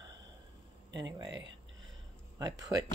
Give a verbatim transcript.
anyway, I put